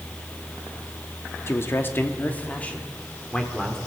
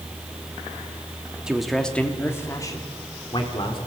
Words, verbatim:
She was dressed in Earth fashion, white blouse,